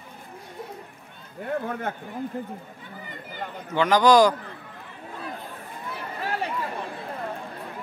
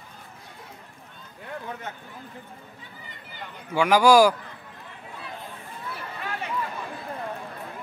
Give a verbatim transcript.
ভর নাবো